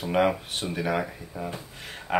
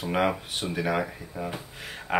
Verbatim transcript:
From now, Sunday night. Uh,